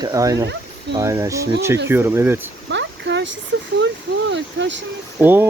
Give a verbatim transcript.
Aynen. Aynen. Şimdi çekiyorum. Evet. Bak karşısı full full. Taşın üstü. Oo.